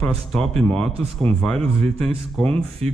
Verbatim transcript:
para as top motos com vários itens configurados.